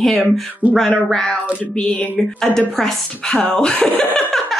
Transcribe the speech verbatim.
him run around being a depressed Poe.